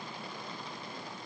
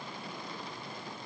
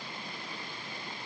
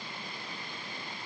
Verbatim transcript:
(no speech)